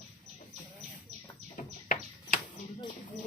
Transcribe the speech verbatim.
(no speech)